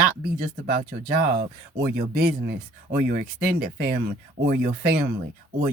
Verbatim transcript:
not be just about your job or your business or your extended family or your family or